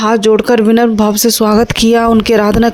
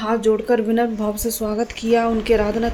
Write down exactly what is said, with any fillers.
हाथ जोड़कर विनम्र भाव से स्वागत किया। उनकी आराधना